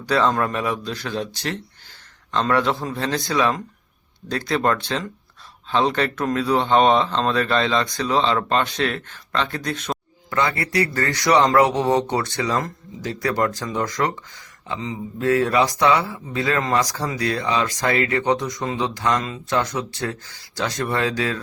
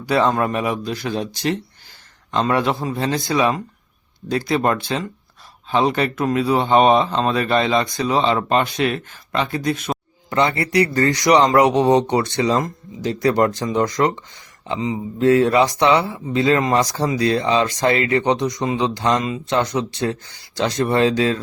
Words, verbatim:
আমরা মেলার উদ্দেশ্যে যাচ্ছি। আমরা যখন ভ্যানে ছিলাম দেখতে পাচ্ছেন হালকা একটু মৃদু হাওয়া আমাদের গায়ে লাগছিল, আর পাশে প্রাকৃতিক প্রাকৃতিক দৃশ্য আমরা উপভোগ করছিলাম। দেখতে পাচ্ছেন দর্শক, রাস্তা বিলের মাঝখান দিয়ে, আর সাইডে কত সুন্দর ধান চাষ হচ্ছে চাষি ভাইদের